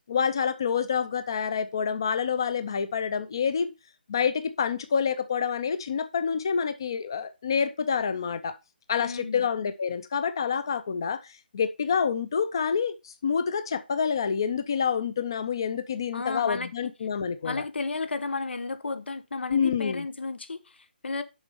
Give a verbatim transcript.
వాళ్ళు చాలా క్లోజ్డ్ ఆఫ్‌గా తయారైపోవడం, వాళ్ళలో వాళ్ళే భయపడడం, ఏది బయటకి పంచుకోలేకపోవడం అనేవి చిన్నప్పటి నుంచే మనకి ఆహ్, నేర్పుతారనమాట. అలా హ్మ్. స్ట్రిక్ట్‌గా ఉండే పేరెంట్స్. కాబట్టి అలా కాకుండా గట్టిగా ఉంటూ కానీ స్మూత్‌గా చెప్పగలగాలి. ఎందుకిలా ఉంటున్నాము? ఎందుకిది ఆ! ఇంతగా వాళ్ళకి, వద్దంటున్నామని కూడా. వాళ్ళకి తెలియాలి కదా! మనం ఎందుకు వద్దంటున్నాం అనేది హ్మ్. పేరెంట్స్ నుంచి పిల్లలకి